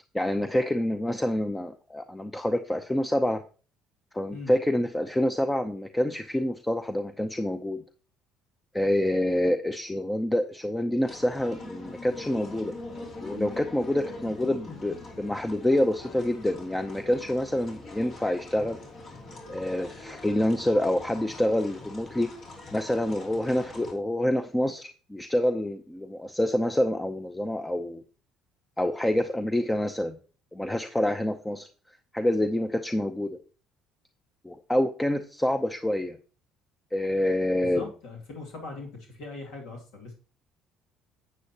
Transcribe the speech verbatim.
يعني أنا فاكر إن مثلًا أنا أنا متخرّج في ألفين وسبعة، إمم. ففاكر إن في ألفين وسبعة ما كانش في المصطلح ده، ما كانش موجود. آآ الشغلانة ده الشغلانة دي نَفْسها ما كانتش موجودة، ولو كانت موجودة كانت موجودة ب بمحدودية بسيطة جدًا، يعني ما كانش مثلًا ينفع يشتغل آآ freelancer أو حد يشتغل remotely مثلًا وهو هنا في وهو هنا في مصر يشتغل لمؤسسة مثلًا أو منظمة أو أو حاجة في أمريكا مثلًا وما لهاش فرع هنا في مصر، حاجة زي دي ما كانتش موجودة، و أو كانت صعبة شوية. آآ بالضبط، ألفين وسبعة دي ما كانش في أي حاجة أصلًا لسه.